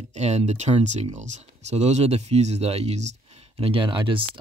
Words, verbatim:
and the turn signals. So those are the fuses that I used. And again, I just